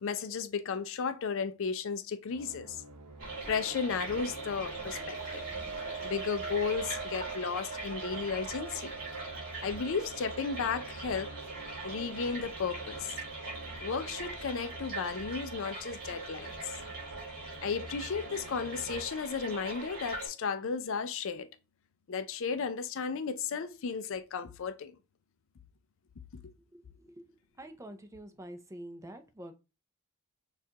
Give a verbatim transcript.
Messages become shorter and patience decreases. Pressure narrows the perspective. Bigger goals get lost in daily urgency. I believe stepping back helps regain the purpose. Work should connect to values, not just deadlines. I appreciate this conversation as a reminder that struggles are shared. That shared understanding itself feels like comforting. I continues by saying that work